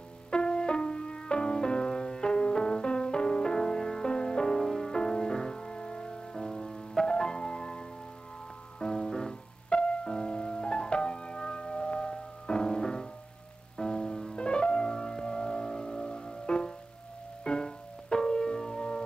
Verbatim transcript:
(no speech)